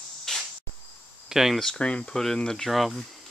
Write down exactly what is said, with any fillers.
Getting the screen put in the drum